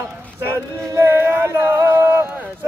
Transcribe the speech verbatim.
صل على